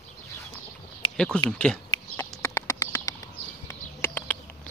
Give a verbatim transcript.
He kuzum gel.